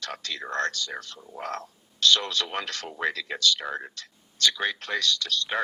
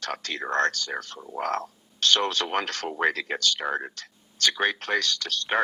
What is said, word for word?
taught theater arts there for a while. So it was a wonderful way to get started. It's a great place to start.